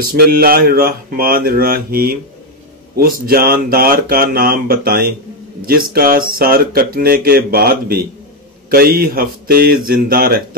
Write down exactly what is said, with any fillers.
बिस्मिल्लाहिर्रहमानिर्रहीम। उस जानदार का नाम बताएं जिसका सर कटने के बाद भी कई हफ्ते जिंदा रहता